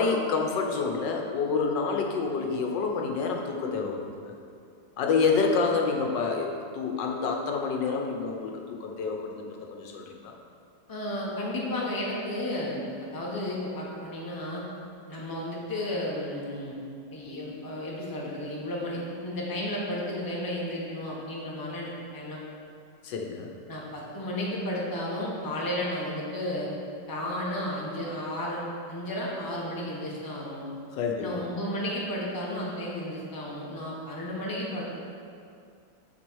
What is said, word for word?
அதே கம்ஃபர்ட் ஜோனில் ஒவ்வொரு நாளைக்கு உங்களுக்கு எவ்வளோ மணி நேரம் தூக்கம் தேவைப்படுங்க, அது எதற்காக நீங்கள் ப தூ அந்த அத்தனை மணி நேரம் நீங்கள் உங்களுக்கு தூக்கம் தேவைப்படுதுன்றத கொஞ்சம் சொல்கிறீங்களா? கண்டிப்பாங்க. எனக்கு அதாவது இப்போ பார்க்க போனீங்கன்னா நம்ம வந்துட்டு ம், எ- அஹ் எப்படி சொல்றது, இவ்வளோ மணி இந்த டைமில் படுத்து இந்த டைமில் எழுந்திரிக்கணும் அப்படின்ற மாதிரிலாம் எனக்கு வேணாம். சரிங்க. நான் பத்து மணிக்கு படுத்தாலும் காலையில் நான் வந்துட்டு டானா அஞ்சு ஆறு அஞ்சரை ஆறு மணிக்கு எந்திரிச்சு தான் ஆகணும். நான் சரிங்க. ஒன்பது மணிக்கு படுத்தாலும் அந்த டைம் எந்திரிச்சு தான் ஆகணும். நான் பன்னெண்டு மணிக்கு படு